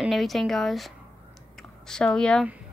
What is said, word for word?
and everything, guys. So yeah.